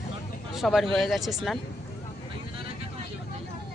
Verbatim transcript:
সবার হয়ে গেছে স্নান।